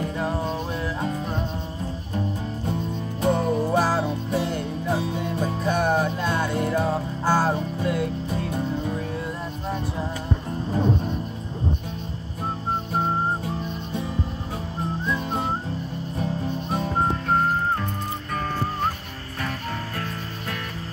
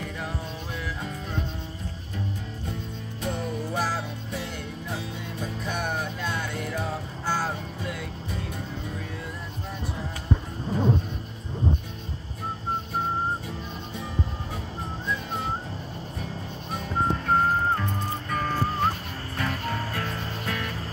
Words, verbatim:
know where I'm from. Whoa, I don't play nothing but card, not at all. I don't play keeping it real, that's my job.